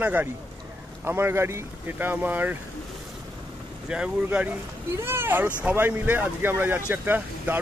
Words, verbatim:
না গাড়ি আমার গাড়ি এটা আমার জয়পুর গাড়ি আরো সবাই মিলে আজকে আমরা যাচ্ছি একটা